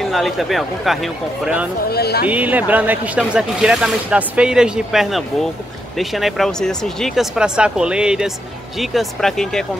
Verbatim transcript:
Ali também, ó, com o carrinho comprando. E lembrando, né, que estamos aqui diretamente das feiras de Pernambuco, deixando aí para vocês essas dicas para sacoleiras, dicas para quem quer comer